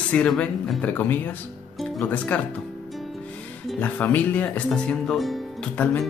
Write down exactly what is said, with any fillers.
sirven, entre comillas, los descarto. La familia está siendo totalmente